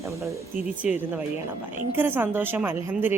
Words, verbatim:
നമ്മൾ തിരിച്ചു വരുന്ന വഴിയാണ്. ഭയങ്കര സന്തോഷം. അൽഹംദുലില്ലാ